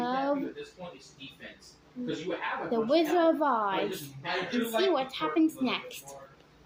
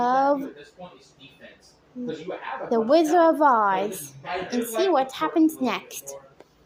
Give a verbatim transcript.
of The Wizard of Oz and see what happens next.